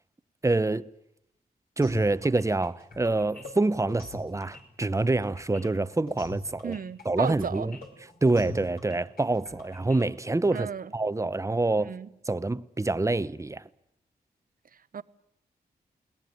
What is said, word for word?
呃，就是这个叫呃疯狂的走吧，只能这样说，就是疯狂的走，嗯，走了很多，暴走，对对对，暴走，然后每天都是嗯暴走，然后嗯走的比较累一点。嗯。